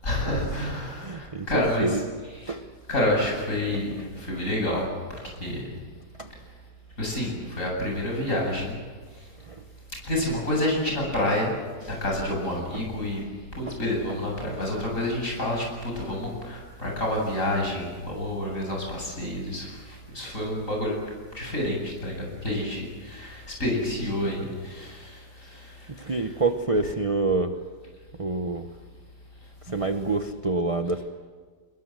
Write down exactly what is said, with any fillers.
Cara, Então, mas. Cara, eu acho que foi, foi bem legal, porque, tipo assim, foi a primeira viagem. Porque assim, uma coisa é a gente ir na praia, na casa de algum amigo e, putz, beleza, vamos na praia. Mas outra coisa é a gente fala, tipo, puta, vamos marcar uma viagem, vamos organizar os passeios. Isso, isso foi um bagulho diferente, tá ligado? Que a gente experienciou aí. e qual que foi assim o, o que você mais gostou lá da